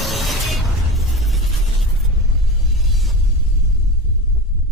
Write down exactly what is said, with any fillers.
(no speech)